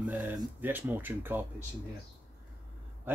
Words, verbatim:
Um, the ex-mortar and carpets in here.